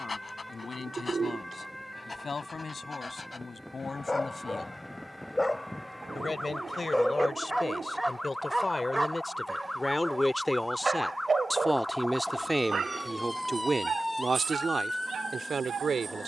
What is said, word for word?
and went into his lungs. He fell from his horse and was borne from the field. The red men cleared a large space and built a fire in the midst of it, round which they all sat. His fault he missed the fame he hoped to win, lost his life, and found a grave in a